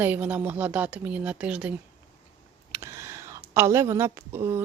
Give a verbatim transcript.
І вона могла дати мені на тиждень. Але вона